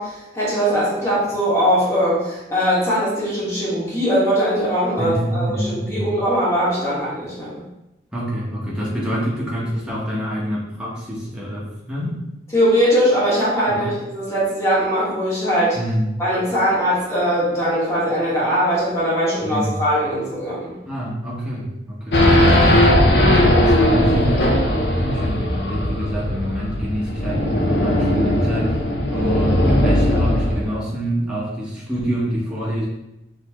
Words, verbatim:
hätte das alles geklappt, so auf äh, äh, zahnästhetische Chirurgie, also wollte eigentlich auch noch äh, Mhm. äh, Chirurgie oben drauf machen, aber habe ich dann halt nicht, ne? Okay, okay. Das bedeutet, du könntest auch deine eigene Praxis eröffnen? Theoretisch, aber ich habe halt Mhm. nicht dieses letzte Jahr gemacht, wo ich halt Mhm. bei einem Zahnarzt äh, dann quasi eine gearbeitet habe, weil da war ich schon in Mhm. Australien und so, ja. Ah, okay, okay. Ja, das ist auch sehr, sehr schön. Wie gesagt, im Moment genieße ich eigentlich meine Studienzeit und am besten habe ich genossen, auch dieses Studium, die Vorlesungen